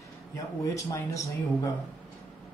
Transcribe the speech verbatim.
या OH minus नहीं होगा